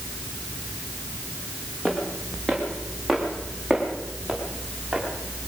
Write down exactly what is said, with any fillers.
(no speech)